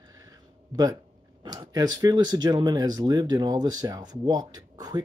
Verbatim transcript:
But as fearless a gentleman as lived in all the South, walked quick